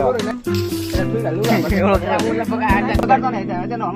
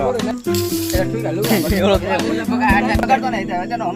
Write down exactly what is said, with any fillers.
Rồi nè. Cái thứ là lúc mà nó pagkain. Pagkain to này cho nó